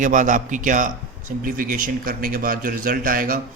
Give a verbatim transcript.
के बाद आपकी क्या सिंप्लीफिकेशन करने के बाद जो रिज़ल्ट आएगा